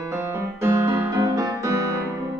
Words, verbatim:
(no speech)